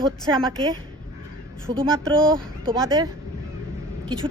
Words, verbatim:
হচ্ছে আমাকে শুধুমাত্র তোমাদের কিছু